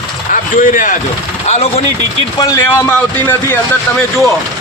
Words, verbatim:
આપ જોઈ રહ્યા છો આ લોકોની ટિકિટ પણ લેવામાં આવતી નથી. અંદર તમે જુઓ